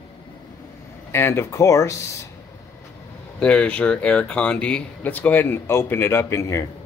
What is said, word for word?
And of course, there's your air condi. Let's go ahead and open it up in here.